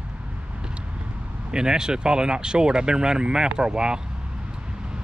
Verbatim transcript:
And actually probably not short. I've been running my mouth for a while.